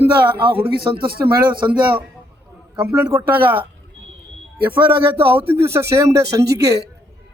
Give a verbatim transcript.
ಆ ಹುಡುಗಿ ಸಂತ್ರಸ್ತ ಮಹಿಳೆಯರು ಸಂಧ್ಯಾ ಕಂಪ್ಲೇಂಟ್ ಕೊಟ್ಟಾಗ ಎಫ್ ಐ ಆರ್ ಆಗೈತು. ಅವತ್ತಿನ ದಿವಸ ಸೇಮ್ ಡೇ ಸಂಜಿಕೆ